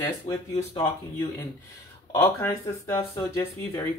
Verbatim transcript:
with you, stalking you, and all kinds of stuff. So just be very